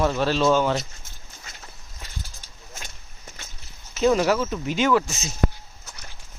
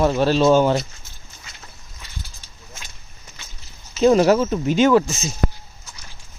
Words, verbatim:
আমার ঘরে লো আমারে কেউ না কাকু একটু ভিডিও করতেছি